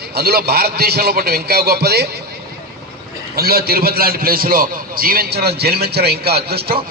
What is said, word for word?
అందులో భారతదేశంలో పట్టడం ఇంకా గొప్పది. అందులో తిరుపతి లాంటి ప్లేస్లో జీవించడం జన్మించడం ఇంకా అదృష్టం.